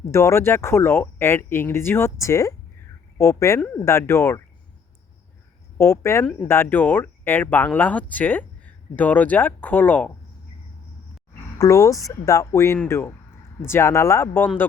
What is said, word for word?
দরজা খোলো এর ইংরেজি হচ্ছে open the door. Open the door এর বাংলা হচ্ছে দরজা খোলো। ক্লোজ দ্য উইন্ডো, জানালা বন্ধ